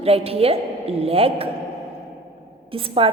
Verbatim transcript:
Write here leg. This part